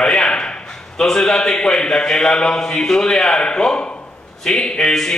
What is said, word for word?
radianes. Entonces date cuenta que la longitud de arco, ¿sí?, es